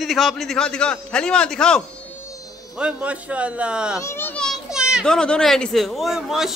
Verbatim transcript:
दिखाओ अपनी, दिखाओ दिखाओ हलीमा दिखाओ। ओए माशाल्लाह, दोनों दोनों एंडी से। ओए माशाल्लाह।